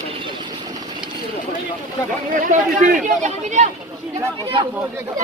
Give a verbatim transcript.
Jangan video, jangan video.